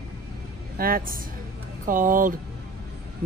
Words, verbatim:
That's called